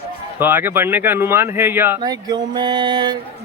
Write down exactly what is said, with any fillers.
तो आगे बढ़ने का अनुमान है या नहीं? गेहूं में